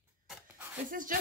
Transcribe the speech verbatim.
This is just